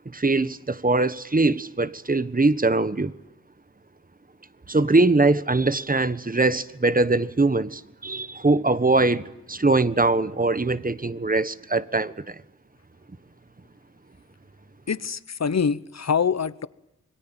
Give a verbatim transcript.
It feels the forest sleeps but still breathes around you. So, green life understands rest better than humans who avoid slowing down or even taking rest at time to time. It's funny how our to-